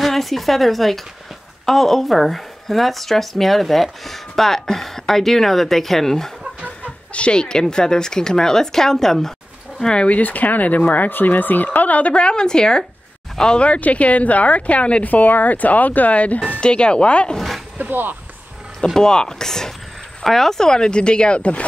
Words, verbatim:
And I see feathers like all over, and that stressed me out a bit. But I do know that they can shake and feathers can come out. Let's count them. All right, we just counted and we're actually missing. Oh no, the brown one's here. All of our chickens are accounted for. It's all good. Dig out what? The blocks. The blocks. I also wanted to dig out the